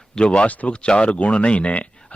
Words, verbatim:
जो वास्तविक चार गुण नहीं ने